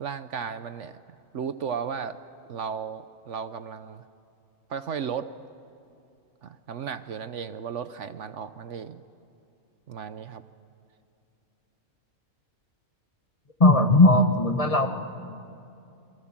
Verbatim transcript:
ร่างกายมันเนี่ยรู้ตัวว่าเราเรากำลังค่อยๆลดน้ำหนักอยู่นั่นเองหรือว่าลดไขมันออกนั่นเองมานี้ครับพอแบบพอสมมติว่าเรา